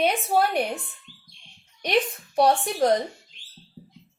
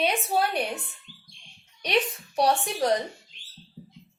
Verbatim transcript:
Case one is, if possible,